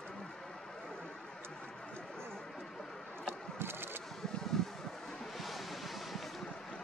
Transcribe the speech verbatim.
(no speech)